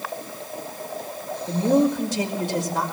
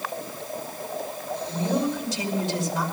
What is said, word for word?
The mule continued his march.